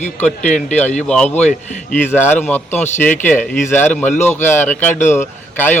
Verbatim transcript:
కట్టేంటి, అయ్యి బాబోయ్ ఈసారి మొత్తం షేకే, ఈసారి మళ్ళీ ఒక రికార్డు ఖాయం.